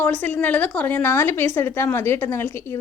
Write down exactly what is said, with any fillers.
Wholesale എന്നുള്ളത് കുറഞ്ഞ നാല് പീസ് എടുത്താൽ മതി കേട്ടോ. നിങ്ങൾക്ക്